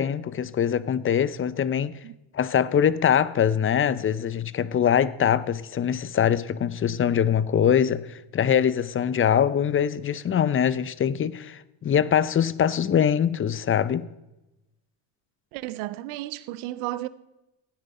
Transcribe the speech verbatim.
tempo que as coisas aconteçam e também passar por etapas, né? Às vezes a gente quer pular etapas que são necessárias para a construção de alguma coisa, para a realização de algo, em vez disso não, né? A gente tem que ir a passos, passos lentos, sabe? Exatamente, porque envolve